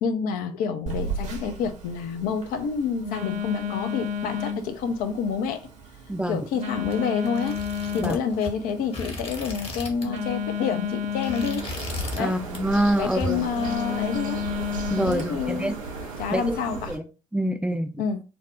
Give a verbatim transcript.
Nhưng mà, kiểu, để tránh cái việc là mâu thuẫn gia đình không đáng có vì bản chất là chị không sống cùng bố mẹ, kiểu, Vâng. thi thoảng mới về thôi á, thì mỗi Vâng. lần về như thế thì chị sẽ dùng kem, ơ, che khuyết điểm, chị che nó đi. Đấy, À, cái kem, ừ. ơ, đấy thôi á. Rồi, Thế rồi, thì cái đấy chả đấy làm cũng sao cả. ừm, ừm. Ừm.